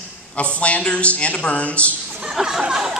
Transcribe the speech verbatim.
a Flanders, and a Burns.